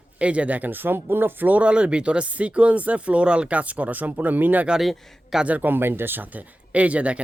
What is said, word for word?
এই যে দেখেন সম্পূর্ণ ফ্লোরালের ভিতরে সিকোয়েন্সে ফ্লোরাল কাজ করা, সম্পূর্ণ মিনাকারি কাজের কম্বাইন্ডের সাথে। এই যে দেখেন